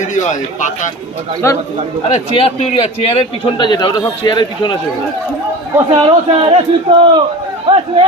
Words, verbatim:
আরে চেয়ার তৈরি হয়, চেয়ারের পিছনটা যেটা ওটা সব চেয়ারের পিছন আছে।